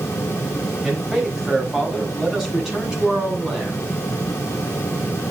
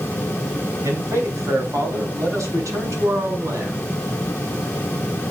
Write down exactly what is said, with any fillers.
In faith, fair Father, let us return to our own land.